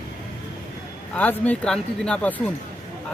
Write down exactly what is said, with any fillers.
आज मी क्रांती दिनापासून